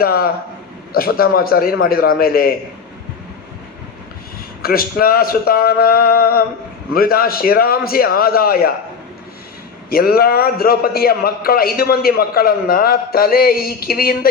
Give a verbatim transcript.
ಅಶ್ವತ್ಥಾಮಾಚಾರ್ಯ ಏನು ಮಾಡಿದ್ರು ಆಮೇಲೆ ಕೃಷ್ಣ ಸುತಾನಾಂ ಮೃತ ಶಿರಾಂಸಿ ಆದಾಯ ಎಲ್ಲ ದ್ರೌಪದಿಯ ಮಕ್ಕಳ ಐದು ಮಂದಿ ಮಕ್ಕಳನ್ನ ತಲೆ ಈ ಕಿವಿಯಿಂದ